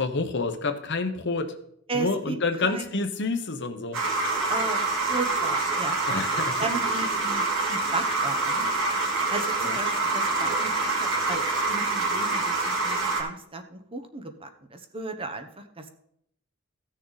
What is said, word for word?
Horror. Es gab kein Brot. Es Nur und gibt dann ganz kein viel Süßes und so. Oh, furchtbar, ja. Dann die die die Backwaren. Also, zum Beispiel das Backen. Ich habe als Kind jeden jeden Samstag 'n Kuchen gebacken. Das gehörte einfach das